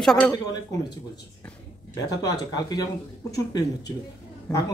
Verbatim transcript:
সকালে অনেক কমেছে বলছি, ব্যথা তো আছে, কালকে যেমন প্রচুর পেইন হচ্ছিল।